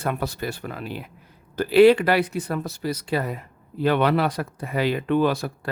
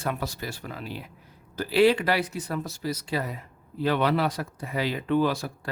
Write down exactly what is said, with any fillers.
Sample space बनानी है। तो एक डाइस की सैंपल स्पेस क्या है, या वन आ सकता है या टू आ सकता है।